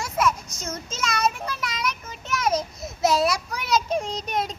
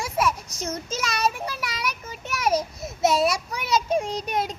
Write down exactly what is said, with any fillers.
ഷൂട്ടിലായതും കൊണ്ടാണ് കൂട്ടുകാരെ വെള്ളപ്പൂരൊക്കെ വീഡിയോ എടുക്കുന്നത്.